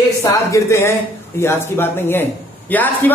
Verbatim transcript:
एक साथ गिरते हैं, ये आज की बात नहीं है, ये आज की